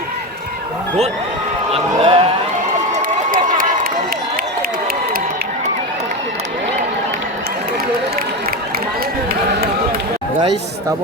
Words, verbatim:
굿! 안 돼. Guys, tapos